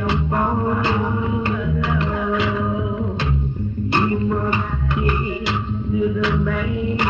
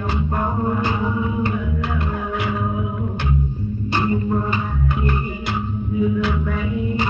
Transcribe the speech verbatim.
You must see to the man.